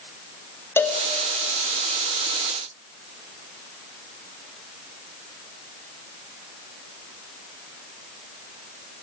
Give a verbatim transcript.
(no speech)